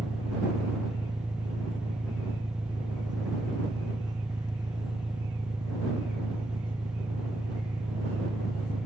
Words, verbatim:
(no speech)